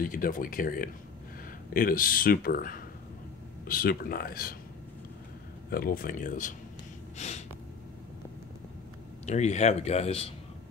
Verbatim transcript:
You can definitely carry it. It is super, super nice. That little thing is. There you have it, guys.